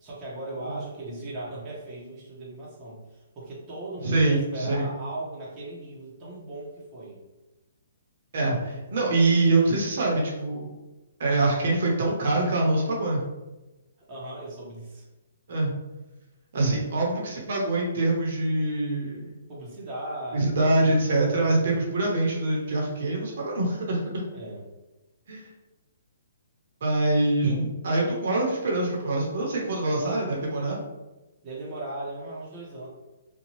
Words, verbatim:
Só que agora eu acho que eles viraram perfeito o estúdio de animação. Porque todo mundo vai Sim, esperar sim. algo naquele nível tão bom que foi. É. Não, e eu não sei se você sabe, tipo, é, a Arcane foi tão caro que ela não se pagou, né? Aham, eu soube disso. É. Assim, óbvio que se pagou em termos de Publicidade, publicidade, etcétera, mas em termos puramente de, de Arcane não se pagou, não. é. Mas aí eu tô com altas esperanças pro próximo. Eu não sei quando vai lançar, deve demorar. Deve demorar, deve demorar uns dois anos.